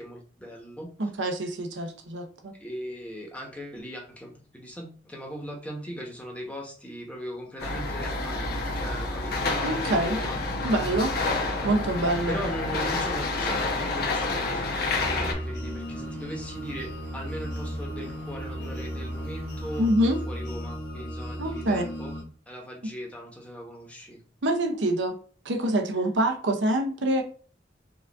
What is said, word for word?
molto bello. Okay, sì, sì, certo, certo. E anche lì anche un po' più distante, ma proprio da più antica ci sono dei posti proprio completamente termali, cioè proprio completamente Okay, termali. bello, molto bello. Però non non sono sinceramente i posti preferiti, perché se ti dovessi dire almeno il posto del cuore naturale del momento, Mh-mh. fuori Roma, quindi zona di Okay. Viterbo, è la Faggeta, non so se la conosci. Mai sentito. Che cos'è, tipo un parco sempre?